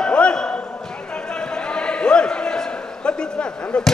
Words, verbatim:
हाम्रो